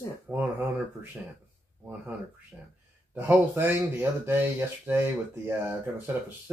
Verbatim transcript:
one hundred percent. one hundred percent. The whole thing the other day, yesterday, with the, uh, going to set up a